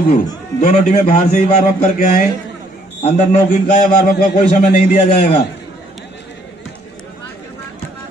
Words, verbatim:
दोनों टीमें बाहर से ही वार्म अप करके आए। अंदर नॉकिंग का या वार्म अप का कोई समय नहीं दिया जाएगा।